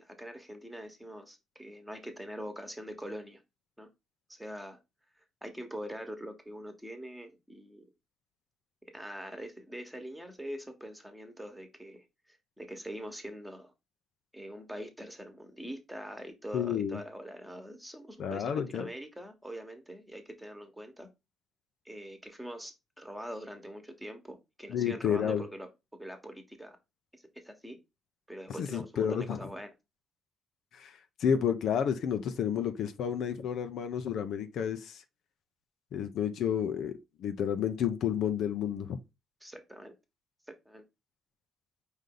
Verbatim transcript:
acá en Argentina decimos que no hay que tener vocación de colonia, ¿no? O sea, hay que empoderar lo que uno tiene y nada, des- desalinearse de esos pensamientos de que, de que seguimos siendo eh, un país tercermundista y todo, y toda Sí, la bola. No, somos un país en claro, ya. Latinoamérica, obviamente, y hay que tenerlo en cuenta, eh, que fuimos robados durante mucho tiempo, que nos siguen robando Literal. porque, lo- porque la política es, es así, pero después Ese es el tenemos un montón de cosas peor. buenas. Sí, pues claro, es que nosotros tenemos lo que es fauna y flora, hermano. Sudamérica es, es de hecho, eh, literalmente un pulmón del mundo. Exactamente, exactamente.